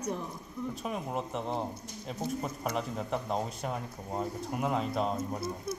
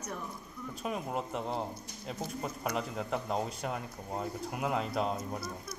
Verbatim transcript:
처음에 몰랐다가 에폭시 퍼트 발라준 데가 딱 나오기 시작하니까 와 이거 장난 아니다 이 말이야.